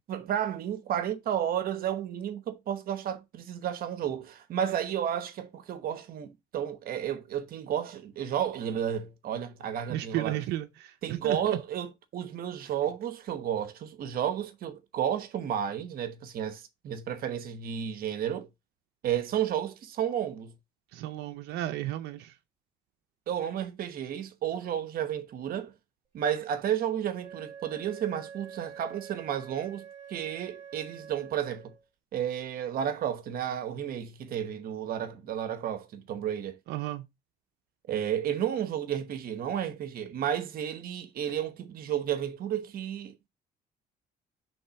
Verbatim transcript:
Pra mim, quarenta horas é o mínimo que eu posso gastar, preciso gastar um jogo. Mas aí eu acho que é porque eu gosto. mu- Então, é, eu, eu tenho gosto. Eu jogo. Olha, a gargantinha Respira, enrolada aqui. respira. Tem go, eu, os meus jogos que eu gosto, os jogos que eu gosto mais, né? Tipo assim, as minhas preferências de gênero, é, são jogos que são longos. São longos, né? É, e realmente. Eu amo R P Gs ou jogos de aventura, mas até jogos de aventura que poderiam ser mais curtos acabam sendo mais longos porque eles dão, por exemplo, é, Lara Croft, né? O remake que teve do Lara, da Lara Croft, do Tomb Raider. Aham. É, ele não é um jogo de R P G, não é um R P G, mas ele, ele é um tipo de jogo de aventura que